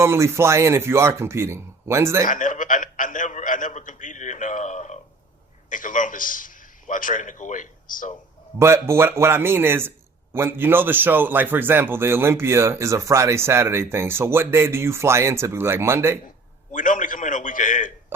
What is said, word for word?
normally fly in if you are competing? Wednesday? I never, I, I never, I never competed in uh, in Columbus while training in Kuwait. So, but but what what I mean is, when you know the show, like for example, the Olympia is a Friday Saturday thing. So what day do you fly in typically? Like Monday? We normally come in a week ahead.